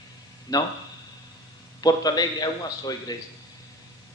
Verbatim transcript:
Não. Porto Alegre é uma só igreja.